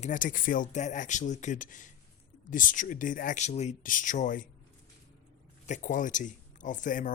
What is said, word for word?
magnetic field that actually could destroy, did actually destroy the quality of the M R I.